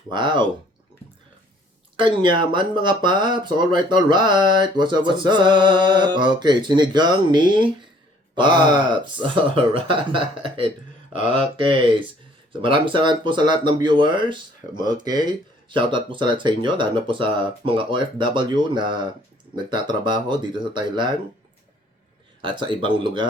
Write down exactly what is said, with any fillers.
Wow. Kanyaman mga paps. Alright, alright. What's up, what's, what's up? up? Okay, sinigang ni Paps. Alright. Okay. So, maraming salamat po sa lahat ng viewers. Okay. Shoutout po sa lahat sa inyo. Lalo po sa mga O F W na nagtatrabaho dito sa Thailand at sa ibang lugar.